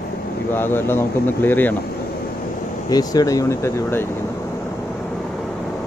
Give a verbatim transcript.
ഈ ഭാഗമെല്ലാം നമുക്കൊന്ന് ക്ലിയർ ചെയ്യണം. എ സിയുടെ യൂണിറ്റൊക്കെ ഇവിടെ ഇരിക്കുന്നു.